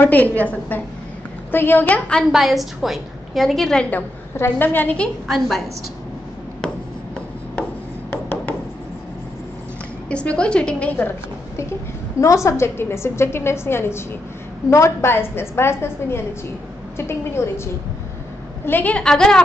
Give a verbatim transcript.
और टेल भी आ सकता है। तो ये हो गया अनबायस्ड कॉइन, यानी कि रैंडम, रैंडम यानी कि अनबायस्ड, इसमें कोई चीटिंग नहीं कर रखी है, ठीक है। नो सब्जेक्टिवनेस, सब्जेक्टिवनेस नहीं आनी चाहिए, नॉट बायसनेस, बायसनेस भी नहीं आनी चाहिए, चीटिंग भी नहीं होनी चाहिए। लेकिन अगर आप